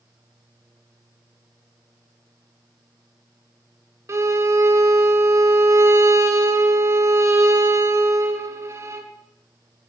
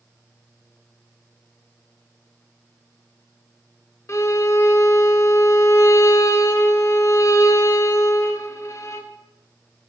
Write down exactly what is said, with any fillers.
(no speech)